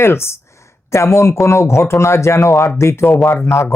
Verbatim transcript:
তেমন কোনো ঘটনা যেন আর দ্বিতীয়বার না